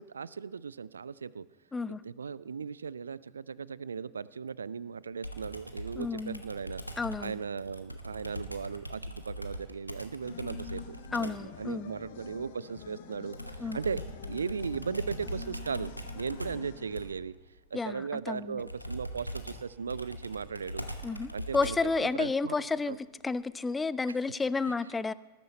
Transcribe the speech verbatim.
ఆశ్చర్యంతో చూసాను చాలా సేపు. ఆహా! అత్తె బావ్ ఇన్ని విషయాలు ఎలా చక చక చక నేనేదో పరిచయం ఉన్నట్టు అన్నీ మాట్లాడేస్తున్నాను. ఏవేవో హ్మ్. చెప్పేస్తున్నాడాయన. అవునవును. ఆయన, ఆయన అనుభవాలు, ఆ చుట్టుపక్కల జరిగేవి అంటే వెళ్తున్నంత సేపు. అవునవును. ఆయన హ్మ్. మాట్లాడుతున్నాడు. ఏవో క్వెషన్స్ వేస్తున్నాడు. హ్మ్. అంటే ఏవి ఇబ్బంది పెట్టే క్వెషన్స్ కాదు. నేను కూడా ఎంజాయ్ చేయగలిగేవి. ఆహ్, యాహ్! సడెన్‌గా దాంట్లో అర్థమైంది. ఒక సినిమా పోస్టర్ చూస్తే ఆ సినిమా గురించి మాట్లాడాడు. హుహు. అంటే పోస్టరు మనకి అంటే ఏం మనసులో పోస్టర్ చూపిచ్ కనిపిచ్చింది? దాని గురించి ఏమేం మాట్లాడారు?